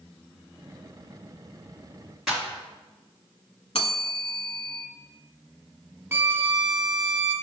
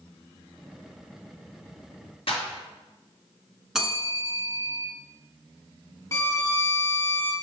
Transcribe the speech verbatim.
(no speech)